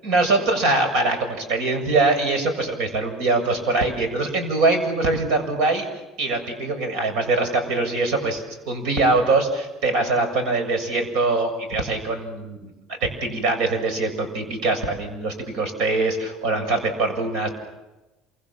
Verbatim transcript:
Nosotros, o sea, para como experiencia y eso, pues lo que estar un día o dos por ahí bien. Nosotros en Dubái fuimos a visitar Dubái y lo típico que además de rascacielos y eso, pues un día o dos te vas a la zona del desierto y te vas ahí con de actividades del desierto típicas, también los típicos tés o lanzarte por dunas.